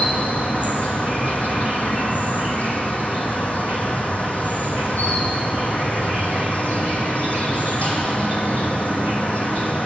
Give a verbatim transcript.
(no speech)